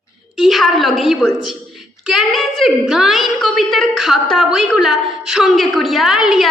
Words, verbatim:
ইহার লগেই বলছি, কেনে যে গাইন কবিতার খাতা বইগুলা সঙ্গে করিয়া লিয়া